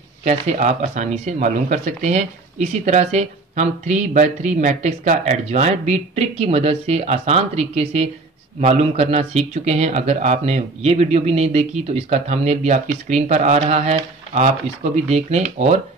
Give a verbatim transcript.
कैसे आप आसानी से मालूम कर सकते हैं। इसी तरह से हम थ्री बाय थ्री मैट्रिक्स का एडजॉइंट भी ट्रिक की मदद से आसान तरीके से मालूम करना सीख चुके हैं। अगर आपने ये वीडियो भी नहीं देखी तो इसका थंबनेल भी आपकी स्क्रीन पर आ रहा है, आप इसको भी देख लें और